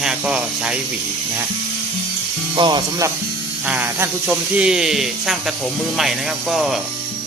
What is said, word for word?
นะก็ใช้หวีนะฮะก็สำหรับท่านผู้ชมที่ช่างตัดผมมือใหม่นะครับก็